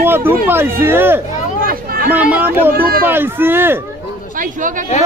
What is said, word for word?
মধু পাইছি মামা মধু পাইছি